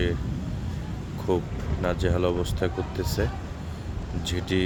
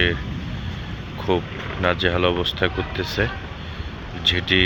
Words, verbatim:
খুব নাজেহাল অবস্থায় করতেছে। যেটি